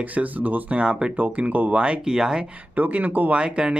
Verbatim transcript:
Access दोस्तों यहाँ पे टोकन को बाय किया है। टोकन को बाय करने